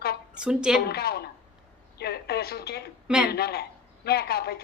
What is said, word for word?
กับศูนย์เจ็ดศูนย์เก้าน่ะเออศูนย์เจ็ดแม่นั่นแหละแม่ก็ไป